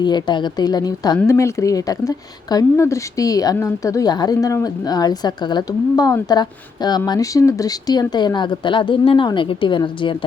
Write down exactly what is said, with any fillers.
Create ಆಗುತ್ತೆ, ಇಲ್ಲ ನೀವು ತಂದ ಮೇಲೆ ಕ್ರಿಯೇಟ್ ಆಗುತ್ತೆ. ಕಣ್ಣು ದೃಷ್ಟಿ ಅನ್ನೋಂಥದ್ದು ಯಾರಿಂದನೂ ಅಳಿಸೋಕ್ಕಾಗಲ್ಲ. ತುಂಬ ಒಂಥರ ಮನುಷ್ಯನ ದೃಷ್ಟಿ ಅಂತ ಏನಾಗುತ್ತಲ್ಲ ಅದನ್ನೇ ನಾವು ನೆಗೆಟಿವ್ ಎನರ್ಜಿ ಅಂತ